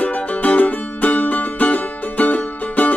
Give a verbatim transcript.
(no speech)